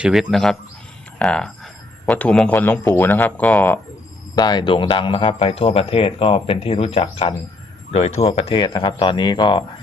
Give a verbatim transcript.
ชีวิตนะครับอ่าวัตถุมงคลหลวงปู่นะครับก็ได้โด่งดังนะครับไปทั่วประเทศก็เป็นที่รู้จักกันโดยทั่วประเทศนะครับตอนนี้ก็